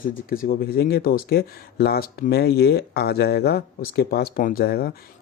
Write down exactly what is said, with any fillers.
किसी को भेजेंगे तो उसके लास्ट में ये आ जाएगा, उसके पास पहुंच जाएगा।